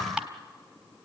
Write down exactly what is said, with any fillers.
(no speech)